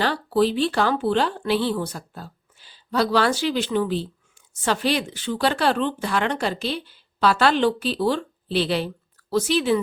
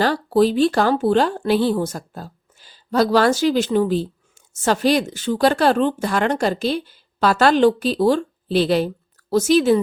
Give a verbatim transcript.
बिना कोई भी काम पूरा नहीं हो सकता। भगवान श्री विष्णु भी सफेद शूकर का रूप धारण करके पाताल लोक की ओर ले गए। उसी दिन